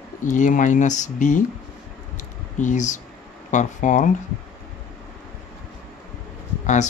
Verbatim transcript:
A minus B is performed as